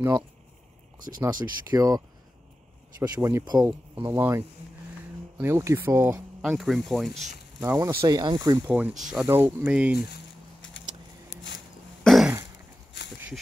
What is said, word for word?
not, because it's nicely secure, especially when you pull on the line. And you're looking for anchoring points. Now when I say anchoring points, I don't mean